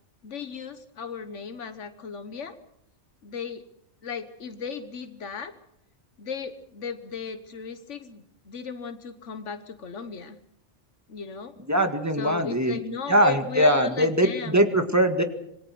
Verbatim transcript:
they use our name as a Colombia. They like if they did that, they the the tourists didn't want to come back to Colombia, you know. Yeah, they didn't So want it's like it. no, we Yeah, we are yeah. not They like they they them. prefer they